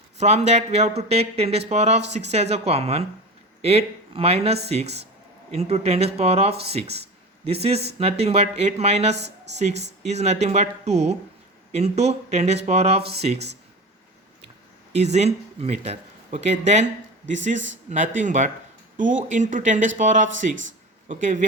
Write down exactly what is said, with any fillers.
From that we have to take ten raised power of six as a common. eight minus six into ten raised power of six. This is nothing but eight minus six is nothing but two into ten raised power of six is in meter. Okay, then this is nothing but two into ten raised power of six. Okay, we